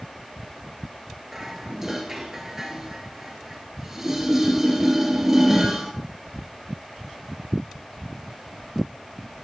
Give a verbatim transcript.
(no speech)